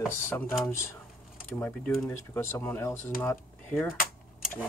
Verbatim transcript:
Sometimes you might be doing this because someone else is not here. You